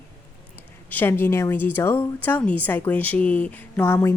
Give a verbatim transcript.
ရှမ်းပြည်နယ်ဝန်ကြီးချုပ်ကျောက်နီဆိုင်ကွင်းရှိနွားမွေ